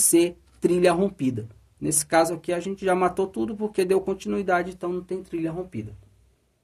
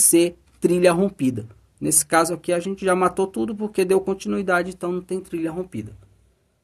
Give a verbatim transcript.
ser trilha rompida. Nesse caso aqui a gente já matou tudo porque deu continuidade, então não tem trilha rompida.